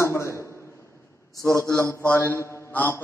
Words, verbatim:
നമ്മുടെ സൂറത്തുൽ അംഫാലിൽ നാൽപ്പത്